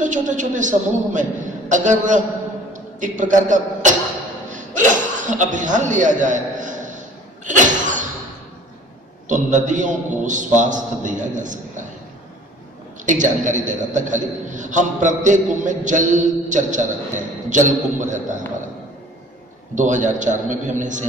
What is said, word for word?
छोटे छोटे समूह में अगर एक प्रकार का अभियान लिया जाए तो नदियों को स्वास्थ्य दिया जा सकता है। एक जानकारी दे रहा था खाली, हम प्रत्येक कुंभ में जल चर्चा रखते हैं, जल कुंभ रहता है हमारा। दो हज़ार चार में भी हमने